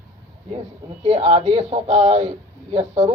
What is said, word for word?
ये उनके आदेशों का यह स्वरूप